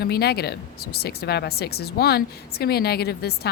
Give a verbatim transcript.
going to be negative. So six divided by six is one. It's going to be a negative this time.